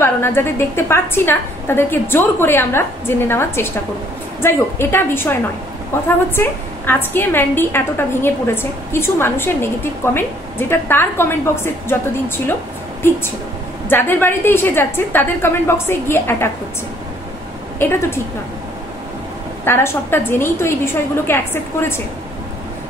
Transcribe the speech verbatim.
পারো না, যাদের দেখতে পাচ্ছি না তাদেরকে জোর করে আমরা জেনে নেওয়ার চেষ্টা করব। যাই হোক, এটা বিষয় নয়, কথা হচ্ছে আজকে ম্যান্ডি এতটা ভেঙে পড়েছে কিছু মানুষের নেগেটিভ কমেন্ট, যেটা তার কমেন্ট বক্সে যতদিন ছিল ঠিক ছিল, যাদের বাড়িতে এসে যাচ্ছে তাদের কমেন্ট বক্সে গিয়ে অ্যাটাক করছে, এটা তো ঠিক নয়। তারা সবটা জেনেই তো এই বিষয়গুলোকে অ্যাকসেপ্ট করেছে।